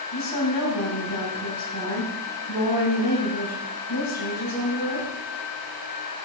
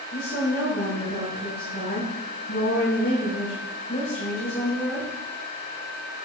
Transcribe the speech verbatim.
You saw no boat until eclipse fly, nor in the neighborhood; no strangers on the road?"